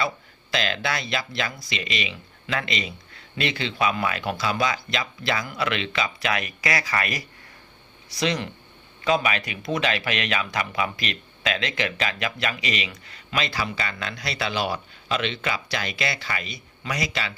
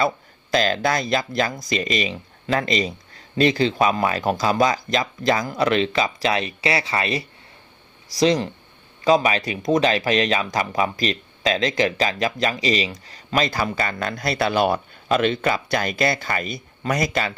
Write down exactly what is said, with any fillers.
แต่ได้ยับยั้งเสียเองนั่นเองนี่คือความหมายของคำว่ายับยั้งหรือกลับใจแก้ไขซึ่งก็หมายถึงผู้ใดพยายามทำความผิดแต่ได้เกิดการยับยั้งเองไม่ทำการนั้นให้ตลอดหรือกลับใจแก้ไขไม่ให้การ